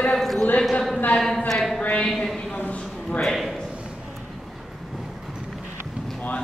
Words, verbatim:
Lift up from that inside frame and keep them straight.